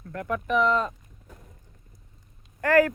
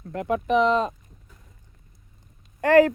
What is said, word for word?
ব্যাপারটা এই